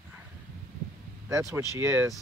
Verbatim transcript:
that's what she is.